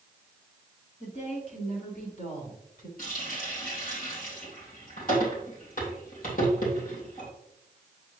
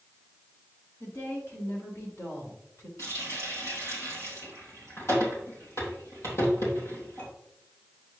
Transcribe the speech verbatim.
The day can never be dull to